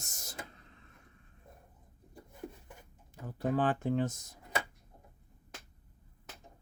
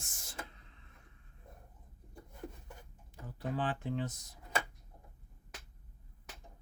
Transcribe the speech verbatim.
automatinius